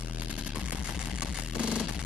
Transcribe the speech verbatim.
(no speech)